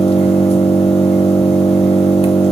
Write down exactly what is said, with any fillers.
(no speech)